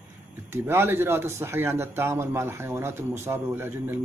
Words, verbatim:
اتباع الإجراءات الصحية عند التعامل مع الحيوانات المصابة والأجنة